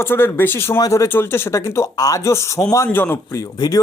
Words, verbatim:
বছরের বেশি সময় ধরে চলছে, সেটা কিন্তু আজও সমান জনপ্রিয়। ভিডিও